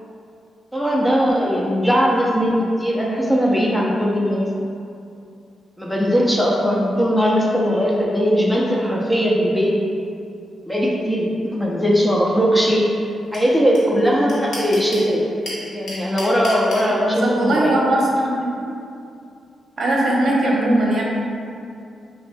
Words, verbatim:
طبعًا ده يعني زعّل ناس منّي كتير، أنا حاسة إن أنا بعيدة عن كل الناس، ما بانزلش أصلًا، طول النهار ماسكة الموبايل في إيديّا، مش بانزل حرفيًا من البيت، بقى لي كتير ما بانزلش ما باخرجش، حياتي بقت كلّها شاشات، يعني أنا ورا ورا شاشة بالضبط، والله هو الموبايل. أنا أصلًا أنا فاهماكِ عمومًا يعني.